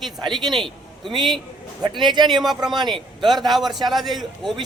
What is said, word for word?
झाली की नाही, तुम्ही घटनेच्या नियमाप्रमाणे दर दहा वर्षाला जे ओबीसी